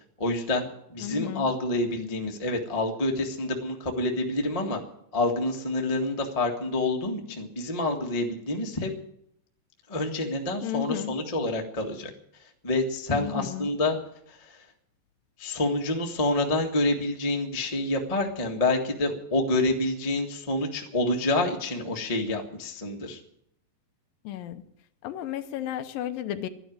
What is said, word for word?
O yüzden Hı bizim hı. algılayabildiğimiz, evet, algı ötesinde bunu kabul edebilirim ama algının sınırlarının da farkında olduğum için bizim algılayabildiğimiz hep önce neden Hı sonra hı. sonuç olarak kalacak. Ve Hı sen hı. aslında sonucunu sonradan görebileceğin bir şeyi yaparken belki de o görebileceğin sonuç olacağı için o şeyi yapmışsındır. Evet. Ama mesela şöyle de bir